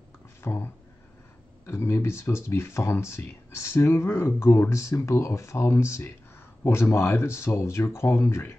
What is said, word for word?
Fon maybe it's supposed to be fancy. Silver or good, simple or fancy? What am I that solves your quandary?